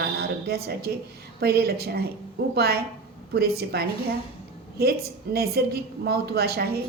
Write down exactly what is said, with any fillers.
अनारोग्यासाठी पहिले लक्षण आहे. उपाय: पुरेसे पाणी घ्या. हेच नैसर्गिक माउथवॉश आहे.